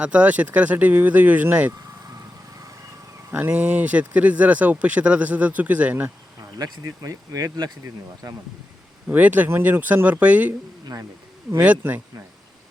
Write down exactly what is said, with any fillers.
आता शेतकऱ्यासाठी विविध योजना आहेत आणि शेतकरी जर असं उपेक्षित राहत असेल तर चुकीचं आहे ना. लक्ष देत म्हणजे वेळेत लक्ष देत नाही असं म्हणतो. वेळेत लक्ष म्हणजे नुकसान भरपाई नाही मिळत नाही.